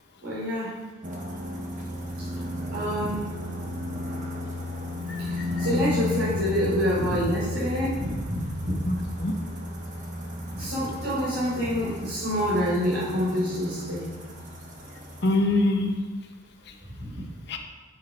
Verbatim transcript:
So yeah. Um, so let's reflect a little bit about yesterday. So tell me something small that you accomplished yesterday. Um,